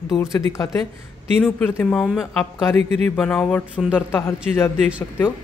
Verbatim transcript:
दूर से दिखाते हैं। तीनों प्रतिमाओं में आप कारीगरी, बनावट, सुंदरता, हर चीज़ आप देख सकते हो।